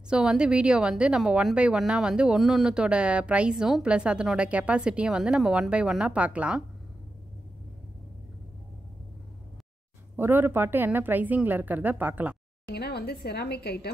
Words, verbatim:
So வந்து video வந்து நம்ம ஒன் பை ஒன்னாக வந்து ஒன்று ஒன்றுத்தோட ப்ரைஸும் ப்ளஸ் அதனோட கெப்பாசிட்டியும் வந்து நம்ம ஒன் பை ஒன்னாக பார்க்கலாம். ஒரு ஒரு பாட்டு என்ன ப்ரைஸிங்கில் இருக்கிறத பார்க்கலாம். பார்த்தீங்கன்னா வந்து செராமிக் ஐட்டம்